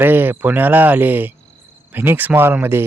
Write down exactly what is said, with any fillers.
अरे पुण्याला आले फिनिक्स मॉलमध्ये.